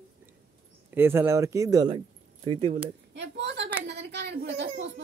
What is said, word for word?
ए साला और की दो लग तुई ते बोले ए पोसा बैठना तने काने गुड़े का